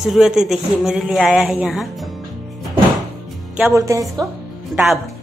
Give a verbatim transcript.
शुरुआत देखिए मेरे लिए आया है यहाँ, क्या बोलते हैं इसको, डाब।